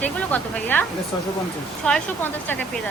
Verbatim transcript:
এগুলো কত ভাইয়া? ছয়শো পঞ্চাশ টাকা পেয়ে